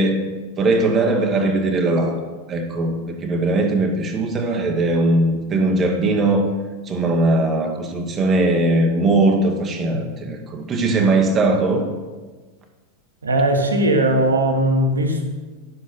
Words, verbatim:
Vorrei tornare a rivedere la Lago, ecco, perché mi- veramente mi è piaciuta ed è un, per un giardino, insomma, una costruzione molto affascinante, ecco. Tu ci sei mai stato? Eh sì, eh, ho visto